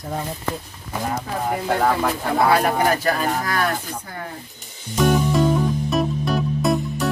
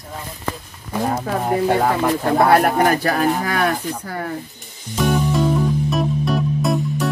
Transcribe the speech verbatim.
Salamat po. Salamat. Problem, salamat. Salamat. Bahala ka na dyan, ha, sis, ha.